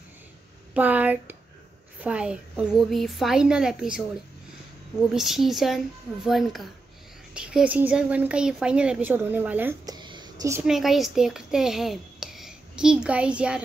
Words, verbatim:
Part five, और वो भी फाइनल एपिसोड, वो भी सीज़न वन का। ठीक है, सीज़न वन का ये फाइनल एपिसोड होने वाला है, जिसमें गाइस देखते हैं कि गाइस यार